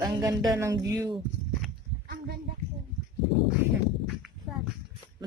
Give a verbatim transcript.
ang ganda ng view. Ang ganda ko.